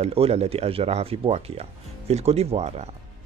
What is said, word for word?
الأولى التي أجراها في بواكيا في الكوديفوار.